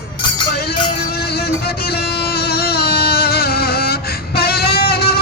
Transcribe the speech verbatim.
गणपतीला